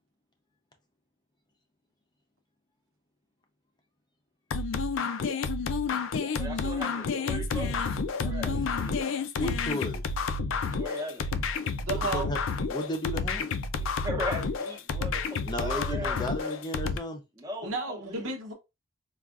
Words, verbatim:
Come on and dance, come on and dance, come on and dance now. Come on and dance now. What they do to him? Correct. Now, Legend got it again or something? No. No, the big.